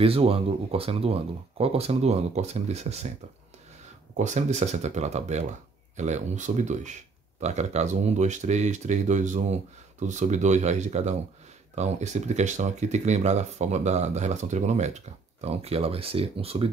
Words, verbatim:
vezes o ângulo, o cosseno do ângulo. Qual é o cosseno do ângulo? O cosseno de sessenta. O cosseno de sessenta pela tabela, ela é um sobre dois. Tá? Aquele caso um, dois, três, três, dois, um, tudo sobre dois, raiz de cada um. Então, esse tipo de questão aqui tem que lembrar da fórmula da, da relação trigonométrica. Então, que ela vai ser um sobre dois.